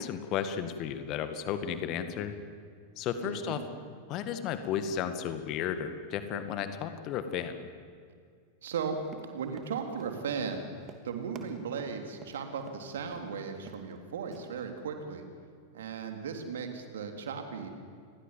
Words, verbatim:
Some questions for you that I was hoping you could answer. So, first off, why does my voice sound so weird or different when I talk through a fan? So, when you talk through a fan, the moving blades chop up the sound waves from your voice very quickly, and this makes the choppy